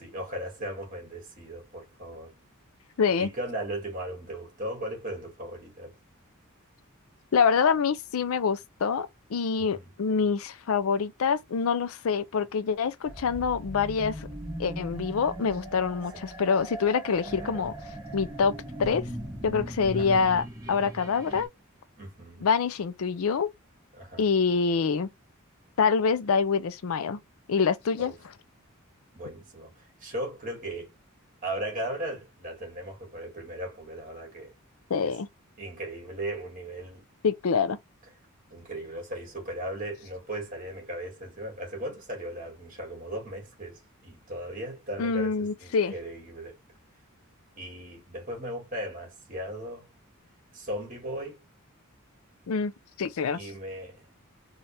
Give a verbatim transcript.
Sí, ojalá seamos bendecidos, por favor. ¿Y Sí, qué onda el último álbum? ¿Te gustó? ¿Cuáles fueron tus favoritas? la verdad a mí sí me gustó y Ujú. mis favoritas no lo sé, porque ya escuchando varias en vivo me gustaron muchas, pero si tuviera que elegir como mi top tres, yo creo que Ajá. sería Abracadabra, Ujú. Vanishing to You Ajá. y tal vez Die with a Smile. ¿Y las tuyas? Uf, buenísimo. Yo creo que Abracadabra la tendremos que poner primero porque la verdad que es Sí, increíble, un nivel sí, claro. increíble, o sea, insuperable, no puede salir de mi cabeza. Encima, ¿hace cuánto salió el álbum? Ya como dos meses y todavía está en mi cabeza, Mm, es sí. increíble. Y después me gusta demasiado Zombie Boy Mm, sí, claro. y me,